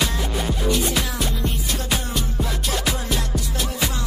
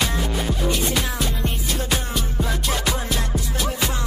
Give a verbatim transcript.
(no speech)